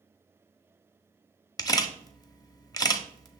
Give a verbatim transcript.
(no speech)